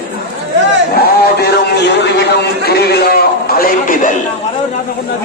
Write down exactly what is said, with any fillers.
மாபெரும் இறுதிவிடும் திருவிழா அழைப்பிதழ்.